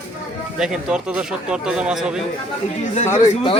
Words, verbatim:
দেখেন তরতাজা সব তরতাজা মাছ হবে।